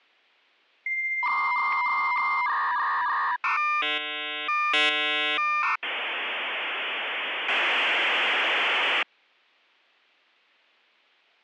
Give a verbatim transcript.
(no speech)